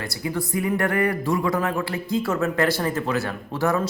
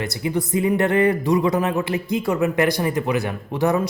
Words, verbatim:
হয়েছে। কিন্তু সিলিন্ডারে দুর্ঘটনা ঘটলে কি করবেন, পেরেশানিতে পড়ে যান। উদাহরণ